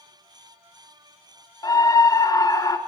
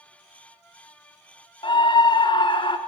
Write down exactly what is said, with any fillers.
(no speech)